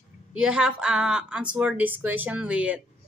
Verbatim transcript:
You have uh, answered this question with